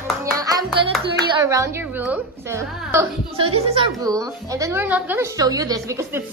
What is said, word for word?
Yeah, I'm gonna tour you around your room. So, so, so this is our room, and then we're not gonna show you this because it's